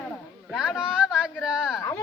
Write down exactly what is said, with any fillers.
யாடா வாங்குற